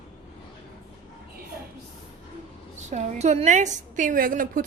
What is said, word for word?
Sorry. So next thing we're going to put